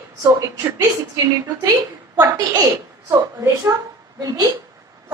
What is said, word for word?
So it should be sixteen into three, forty-eight. So ratio will be